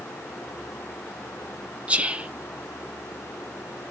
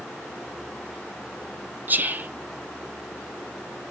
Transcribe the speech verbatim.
J